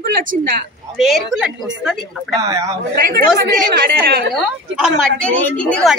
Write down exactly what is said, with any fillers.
వచ్చిందా వేరుకులు అంటే వస్తుంది.